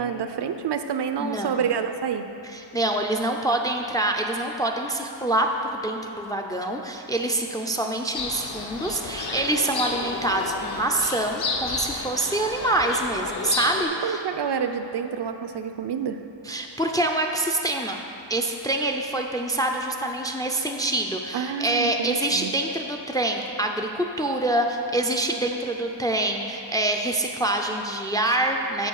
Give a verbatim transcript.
da frente, mas também não, não são obrigados a sair. Não, eles não podem entrar, eles não podem circular por dentro do vagão, eles ficam somente nos fundos, eles são alimentados com ração, como se fossem animais mesmo, sabe? Como que a galera de dentro lá consegue comida? Porque é um ecossistema. Esse trem ele foi pensado justamente nesse sentido. Ah, é, existe dentro do trem agricultura, existe dentro do trem é, reciclagem de ar, né?